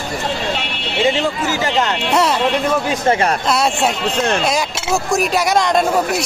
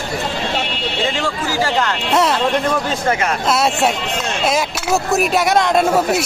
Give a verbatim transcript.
এটা নিব কুড়ি টাকা, হ্যাঁ ওটা নিব বিশ টাকা। আচ্ছা একটা নিব কুড়ি টাকা আর আটা নিব বিশ